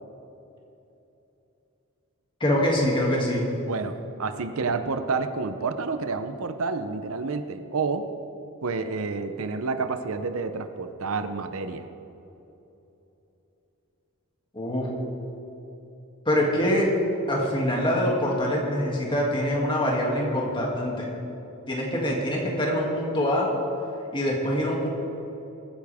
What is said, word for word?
Creo que sí, creo que sí. Bueno, así crear portales como el Portal o crear un portal, literalmente. O, pues, eh, tener la capacidad de teletransportar materia. Uf. Pero es que al final la de los portales necesita, tiene una variable importante. Tienes que, te- tienes que estar en un punto A y después ir a un